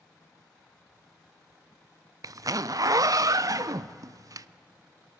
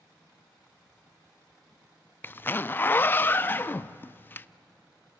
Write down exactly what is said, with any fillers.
(no speech)